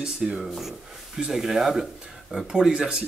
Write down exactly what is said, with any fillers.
c'est euh, plus agréable euh, pour l'exercice.